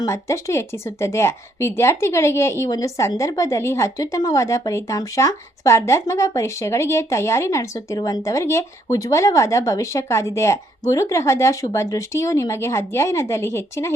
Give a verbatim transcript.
ಮತ್ತಷ್ಟು ಹೆಚ್ಚಿಸುತ್ತದೆ. ವಿದ್ಯಾರ್ಥಿಗಳಿಗೆ ಈ ಒಂದು ಸಂದರ್ಭದಲ್ಲಿ ಅತ್ಯುತ್ತಮವಾದ ಫಲಿತಾಂಶ. ಸ್ಪರ್ಧಾತ್ಮಕ ಪರೀಕ್ಷೆಗಳಿಗೆ ತಯಾರಿ ನಡೆಸುತ್ತಿರುವಂಥವರಿಗೆ ಉಜ್ವಲವಾದ ಭವಿಷ್ಯ ಕಾದಿದೆ. ಗುರುಗ್ರಹದ ಶುಭ ದೃಷ್ಟಿಯು ನಿಮಗೆ ಅಧ್ಯಯನದಲ್ಲಿ ಹೆಚ್ಚಿನ